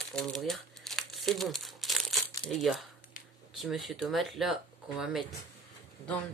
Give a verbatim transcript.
pour l'ouvrir. C'est bon, les gars. Petit monsieur tomate là qu'on va mettre dans le